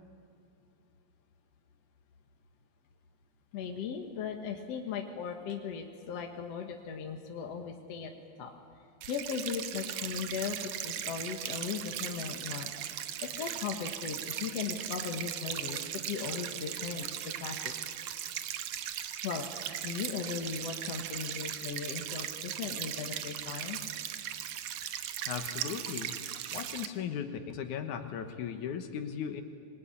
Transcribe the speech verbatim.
Maybe, but I think my core favorites like The Lord of the Rings will always stay at the top. New favorites like coming there, fiction stories, or Wings of Time right now. It's like comfort food. You can discover new flavors, but you always return to the classics. Well, do you ever rewatch something years later and feel differently than the first time? Absolutely. Watching Stranger Things again after a few years gives you